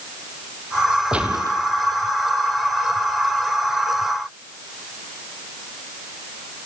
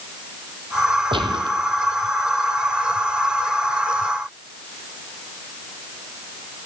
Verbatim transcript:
(no speech)